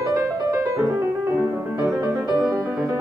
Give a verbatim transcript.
(no speech)